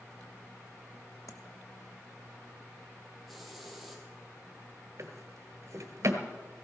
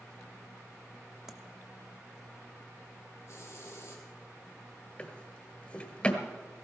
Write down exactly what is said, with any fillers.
(no speech)